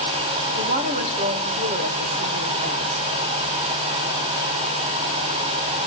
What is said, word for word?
The water is flowing towards the sea and fence.